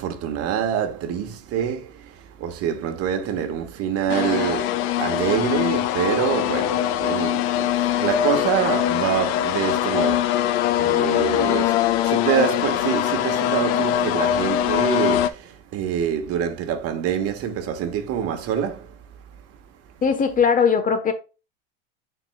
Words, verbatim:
afortunada, triste, o si de pronto voy a tener un final alegre, pero bueno, la cosa va de este modo. Si te das cuenta, si, si te has dado como que la gente eh, durante la pandemia se empezó a sentir como más sola. Sí, sí, claro, yo creo que